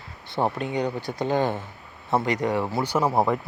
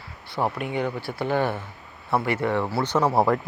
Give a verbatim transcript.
so அப்படிங்கிற பட்சத்தில் நம்ம இதை முழுசாக நம்ம அவாய்ட்